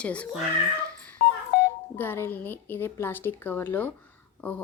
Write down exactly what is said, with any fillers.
చేసుకున్నాం. గారెల్ని ఇదే ప్లాస్టిక్ కవర్లో